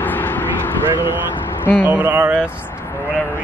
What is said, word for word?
regular one mm-hmm. over the R S for whatever reason.